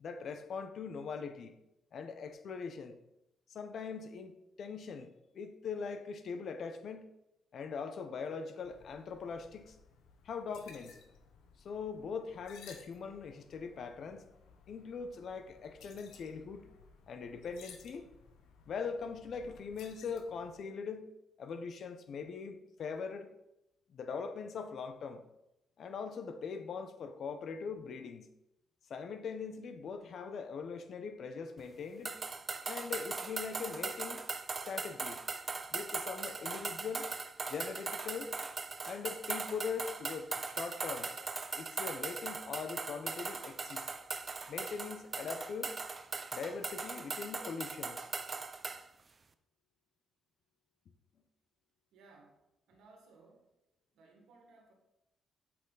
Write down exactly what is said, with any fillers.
that respond to novelty and exploration, sometimes in tension with uh, like stable attachment, and also biological anthropologists have documents. So both having the human history patterns includes like extended childhood and dependency. Well, comes to like females uh, concealed evolutions may be favored the developments of long term and also the pair bonds for cooperative breedings. Simultaneously, both have the evolutionary pressures maintained, and it's been like a mating strategy with some individual genetical and temporal to short term. It's a mating or the probability exists. Maintenance adaptive diversity within solutions. Yeah, and also the important of